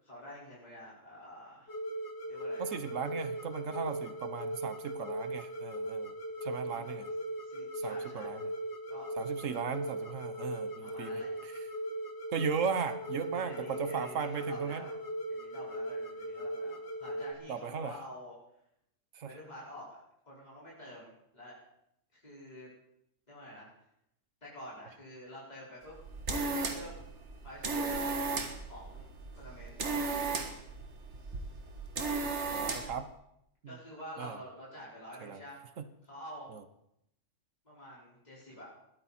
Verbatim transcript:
เขาได้เงินไปอ่ะเอ่อเรียกว่าอะไรก็สี่สิบล้านไงก็มันก็เท่ากับสิประมาณสามสิบกว่าล้านไงเออเออใช่ไหมล้านนึงสามสิบกว่าล้านสามสิบสี่ล้านสามสิบห้าเออปีปีนึงก็เยอะอ่ะเยอะมากแต่กว่าจะฝ่าฟันไปถึงตรงนั้นต่อไปเท่าไหร่เอาเรื่องพาร์ทออกคนเขาก็ไม่เติมและคือเรียกว่าไงนะแต่ก่อนอ่ะคือเราเติมไปปุ๊บไฟของคอนเทนต์ครับก็คือว่าเราเราจ่ายไปร้อยหนึ่งใช่ไหมเขาเอาประมาณเจ็ดสิบอ่ะ